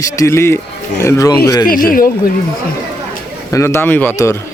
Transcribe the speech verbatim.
স্টিলি রং করে দিছে, রং করে দিছে। এটা দামি পাথর।